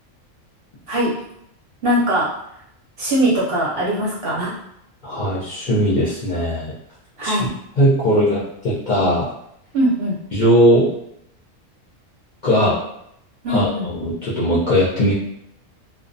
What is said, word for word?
はい。なんか、趣味とかありますか？はい、趣味ですね。小はい。さい頃やってたうんうん。色が、うんうん。あの、ちょっともう一回やってみ